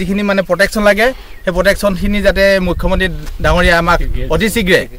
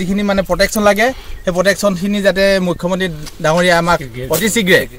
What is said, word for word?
যিখিনি মানে প্ৰটেকশ্যন লাগে সেই প্ৰটেকশ্যনখিনি যাতে মুখ্যমন্ত্ৰী ডাঙৰীয়া আমাক অতি শীঘ্ৰে